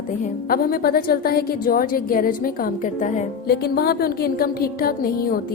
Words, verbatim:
हैं। अब हमें पता चलता है कि जॉर्ज एक गैरेज में काम करता है, लेकिन वहाँ पे उनकी इनकम ठीक ठाक नहीं होती